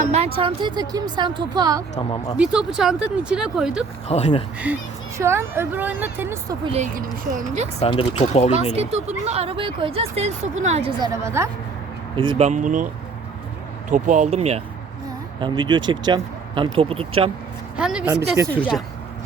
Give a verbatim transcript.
Ben çantayı takayım, sen topu al. Tamam al. Bir topu çantanın içine koyduk. Aynen. Şu an öbür oyunda tenis topuyla ilgili bir şey oynayacağız. Ben de bu topu alayım. Basket elim. Topunu da arabaya koyacağız. Tenis topunu alacağız arabadan. Ediz ben bunu topu aldım ya. He. Hem video çekeceğim, hem topu tutacağım, hem de bisiklet, hem bisiklet süreceğim.